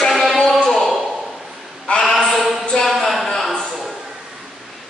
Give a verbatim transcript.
changamoto anazokutana nazo.